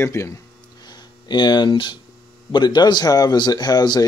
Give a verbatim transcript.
champion. And what it does have is it has a